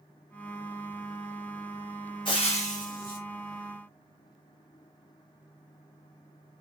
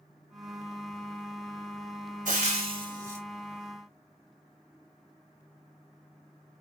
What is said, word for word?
(no speech)